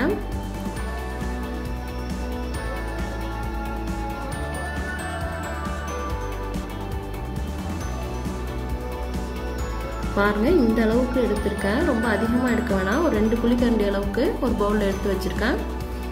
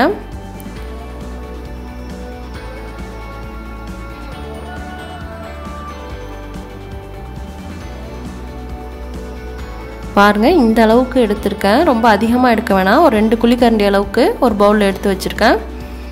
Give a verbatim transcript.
பாருங்க இந்த அளவுக்கு எடுத்துர்க்கேன். ரொம்ப அதிகமா எடுக்க வேணாம். ஒரு ரெண்டு குழிக்கரண்டி அளவுக்கு ஒரு பவுல்ல எடுத்து வச்சிருக்கேன்.